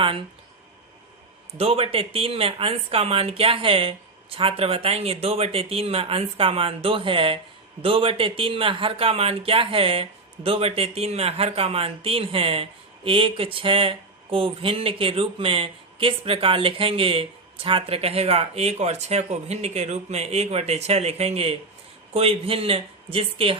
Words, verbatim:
मान दो बटे तीन में अंश का मान क्या है? छात्र बताएंगे दो बटे तीन में अंश का मान दो है। दो बटे तीन में हर का मान क्या है? दो बटे तीन में हर का मान तीन है। एक छः को भिन्न के रूप में किस प्रकार लिखेंगे? छात्र कहेगा एक और छः को भिन्न के रूप में एक बटे छः लिखेंगे। कोई भिन्न जिसके